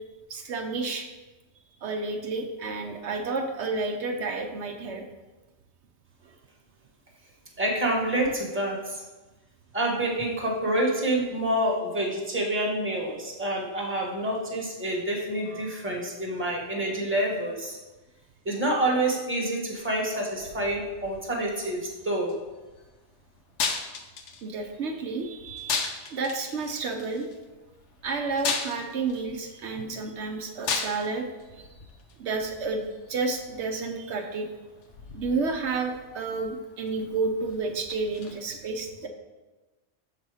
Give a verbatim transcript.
sluggish uh, lately, and I thought a lighter diet might help. I can relate to that. I've been incorporating more vegetarian meals and I have noticed a definite difference in my energy levels. It's not always easy to find satisfying alternatives though. Definitely, that's my struggle. I love hearty meals, and sometimes a salad does uh, just doesn't cut it. Do you have uh, any go-to vegetarian recipes?